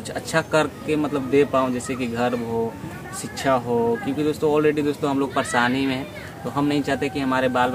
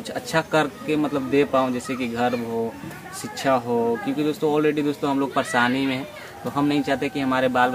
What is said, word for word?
कुछ अच्छा करके मतलब दे पाऊँ, जैसे कि घर हो, शिक्षा हो, क्योंकि दोस्तों ऑलरेडी दोस्तों हम लोग परेशानी में हैं, तो हम नहीं चाहते कि हमारे बाल